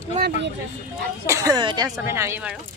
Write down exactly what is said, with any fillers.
এতিয়া চবে নামিম আৰু